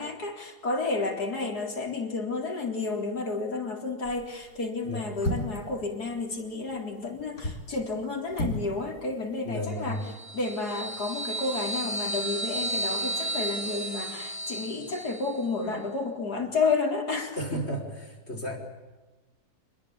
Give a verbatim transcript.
khác á, có thể là cái này nó sẽ bình thường hơn rất là nhiều nếu mà đối với văn hóa phương Tây. Thế nhưng mà Dạ. với văn hóa của Việt Nam thì chị nghĩ là mình vẫn uh, truyền thống hơn rất là nhiều á. Cái vấn đề này Dạ chắc là vâng. để mà có một cái cô gái nào mà đồng ý với em cái đó thì chắc phải là người mà chị nghĩ chắc phải vô cùng nổi loạn và vô cùng ăn chơi luôn á. Thực ra